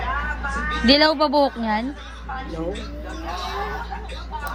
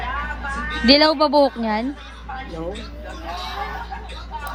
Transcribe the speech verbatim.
Dilaw ba buhok niyan? No.